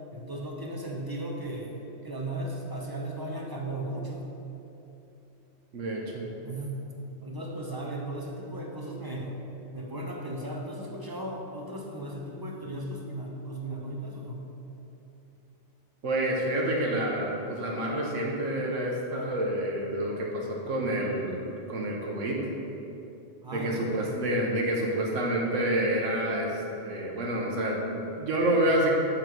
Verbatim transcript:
Entonces no tiene sentido que, que las naves espaciales no hayan cambiado mucho. De hecho, Ujú. Entonces, pues sabe, todo ese tipo de cosas me, me ponen a pensar. ¿Tú has escuchado otras como ese tipo de teorías conspira- conspiranoicas o no? pues fíjate que la, pues la más reciente era esta de, de lo que pasó con el, con el COVID, de Ah, que, sí. supuest, de, de que supuestamente era, este, bueno, o sea, yo lo veo así